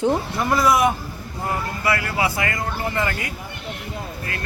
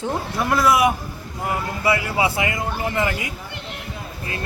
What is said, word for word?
നമ്മളിതാ മുംബൈയിൽ വസായി റോഡിൽ വന്നിറങ്ങി.